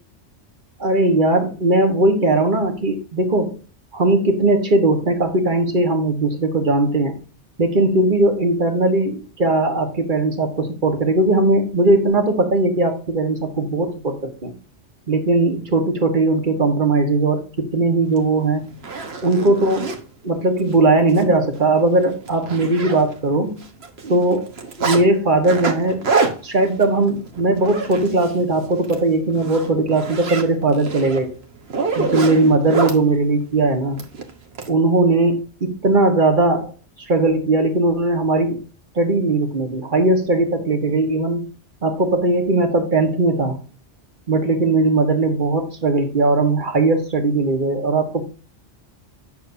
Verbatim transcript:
अरे यार, मैं वही कह रहा हूँ ना कि देखो, हम कितने अच्छे दोस्त हैं, काफी टाइम से हम एक दूसरे को जानते हैं। लेकिन फिर भी जो इंटरनली, क्या आपके पेरेंट्स आपको सपोर्ट करें? क्योंकि हमें मुझे इतना तो पता ही है कि आपके पेरेंट्स आपको बहुत सपोर्ट करते हैं। लेकिन छोटे छोटे उनके कॉम्प्रोमाइज़ेज़ और कितने ही जो वो हैं, उनको तो मतलब कि बुलाया नहीं ना जा सकता। अब अगर आप मेरी भी बात करो, तो मेरे फादर जो हैं, शायद तब हम मैं बहुत छोटी क्लास में था, आपको तो पता ही है कि मैं बहुत छोटी क्लास में था तब मेरे फादर चले गए। लेकिन मेरी मदर ने जो मेरे लिए किया है ना, उन्होंने इतना ज़्यादा स्ट्रगल किया, लेकिन उन्होंने हमारी स्टडी नहीं रुकने दी, हायर स्टडी तक लेके गई। इवन आपको पता ही है कि मैं तब टेंथ में था, बट लेकिन मेरी मदर ने बहुत स्ट्रगल किया और हम हायर स्टडी में ले गए। और आपको